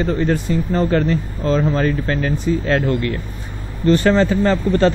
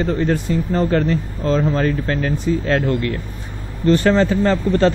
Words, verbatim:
तो इधर sink now कर दें और हमारी डिपेंडेंसी ऐड हो गई है। दूसरा मेथड मैं आपको बताता